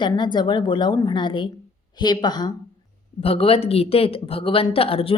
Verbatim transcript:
त्यांना जवळ बोलावून म्हणाले, हे पहा, भगवद्गीतेत भगवंत अर्जुन